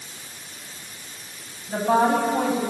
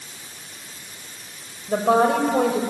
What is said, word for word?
The body point